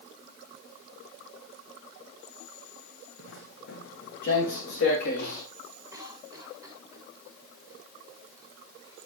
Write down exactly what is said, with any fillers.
Jenks staircase.